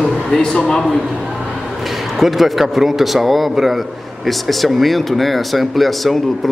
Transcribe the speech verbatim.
Vem somar muito. Quando vai ficar pronta essa obra, esse, esse aumento, né, essa ampliação do